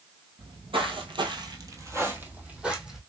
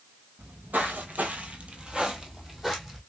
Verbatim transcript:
(no speech)